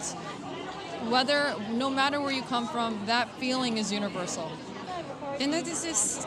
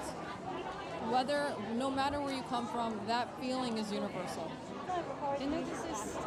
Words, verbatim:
whether, no matter where you come from, that feeling is universal. And that is just